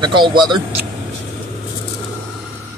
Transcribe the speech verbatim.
The cold weather.